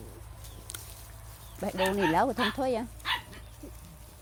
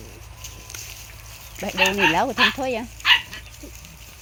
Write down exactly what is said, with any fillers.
Baik daun ni lah, aku tentu ya.